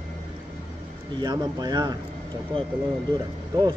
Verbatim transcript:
y llaman para allá, Recoge, Colón, Honduras. Todos